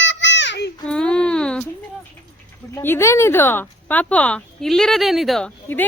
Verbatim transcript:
ಹ್ಮ್ ಇದೇನಿದು ಪಾಪ ಇಲ್ಲಿರೋದೇನಿದು ಇದೇ